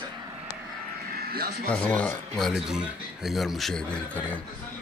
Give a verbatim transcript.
مرحبا والدي أيها المشاهدين الكرام.